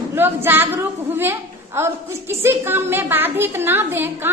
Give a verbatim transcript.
लोग जागरूक हुए और किसी काम में बाधित ना दें।